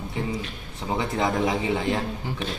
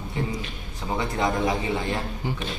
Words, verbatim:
Mungkin semoga tidak ada lagi lah ya. Hmm.